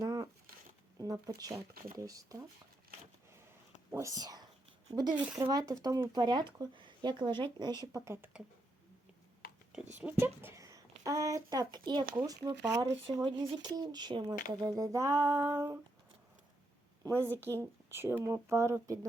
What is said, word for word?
на, на початку десь, так. Ось. Буду відкривати в тому порядку, як лежать наші пакетики. Тоді сміття. А, так, і яку ж ми пару сьогодні закінчуємо. Та-да-да-да. Ми закінчуємо пару під